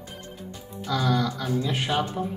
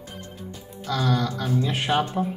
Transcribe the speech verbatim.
a, a minha chapa.